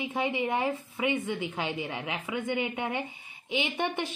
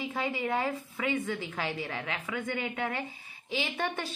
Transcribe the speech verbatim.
दिखाई दे रहा है, फ्रिज दिखाई दे रहा है, रेफ्रिजरेटर है। एतत्